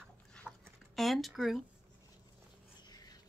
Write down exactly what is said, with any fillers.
and grew.